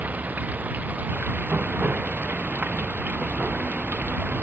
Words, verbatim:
(no speech)